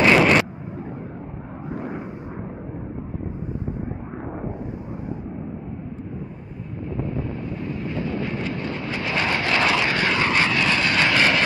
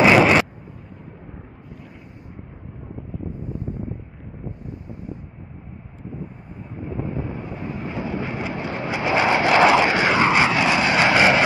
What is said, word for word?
(no speech)